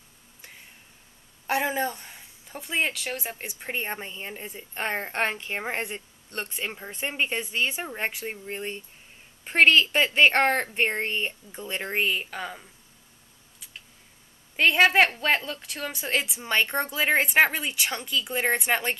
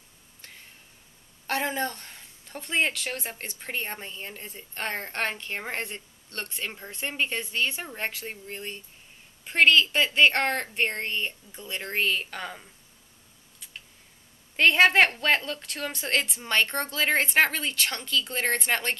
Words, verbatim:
I don't know. Hopefully it shows up as pretty on my hand as it, or on camera as it looks in person, because these are actually really pretty, but they are very glittery. Um, they have that wet look to them, so it's micro glitter. It's not really chunky glitter. It's not like